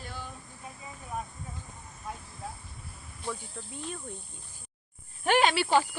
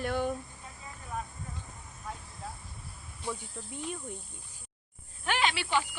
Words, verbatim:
Hello, বলছি তো বিয়ে হয়ে গিয়েছে। হ্যাঁ আমি কষ্ট